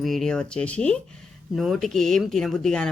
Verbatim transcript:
video వచ్చేసి నోటికి ఏం తినబుద్ది కాన